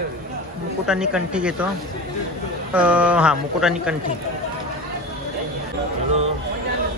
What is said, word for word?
मुकुट आणि कंठी घेतो. हा मुकुट आणि कंठी.